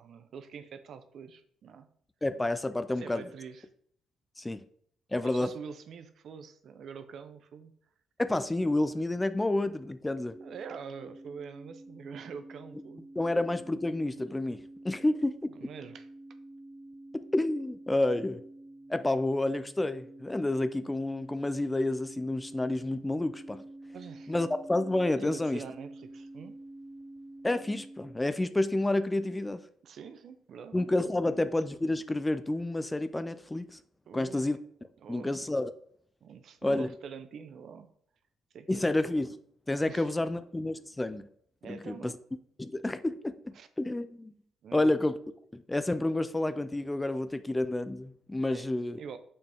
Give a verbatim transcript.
Ele fica infectado depois. Não. É pá, essa parte é um Isso bocado. É triste. Sim, é verdade. Se fosse o Will Smith que fosse, agora o cão foi. É pá, sim, o Will Smith ainda é como o outro, quer dizer. É, foi assim, agora o cão. Então era mais protagonista para mim. Mesmo. Ai. É pá, olha, gostei. Andas aqui com, com umas ideias assim de uns cenários muito malucos, pá. Mas faz bem, atenção isto. É fixe, pá. É fixe para estimular a criatividade. Sim, sim, verdade. Nunca se sabe, até podes vir a escrever tu uma série para a Netflix. Com estas ideias. Oh, Nunca se sabe. Um Olha. Tarantino, oh. Isso era fixe. Tens é que abusar na neste sangue. É, Olha, é sempre um gosto de falar contigo. Agora vou ter que ir andando. Mas. É, igual.